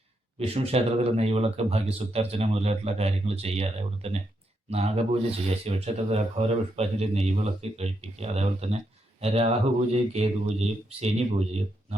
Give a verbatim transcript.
വിഷ്ണു ക്ഷേത്രത്തിലെ നെയ്വിളക്ക് ഭാഗ്യസുക്താർച്ചന മുതലായിട്ടുള്ള കാര്യങ്ങൾ ചെയ്യാതെ അവിടെ തന്നെ നാഗപൂജ ചെയ്യുക, ശിവക്ഷേത്രത്തിൽ അഘോര പുഷ്പാഞ്ജലി നെയ്വിളക്ക് കഴിപ്പിക്കുക. അതേപോലെ തന്നെ രാഹുപൂജയും കേതുപൂജയും ശനി പൂജയും